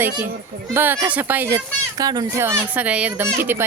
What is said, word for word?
की बघा कशा पाहिजेत काढून ठेवा मग सगळ्या एकदम किती पाहिजे